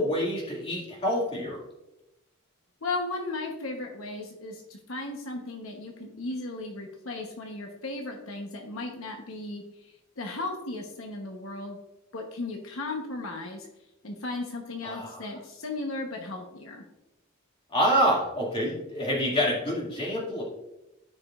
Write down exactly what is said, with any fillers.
Ways to eat healthier. Well, one of my favorite ways is to find something that you can easily replace, one of your favorite things that might not be the healthiest thing in the world, but can you compromise and find something else Ah, that's similar but healthier? ah, okay. Have you got a good example